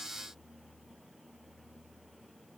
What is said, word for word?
(no speech)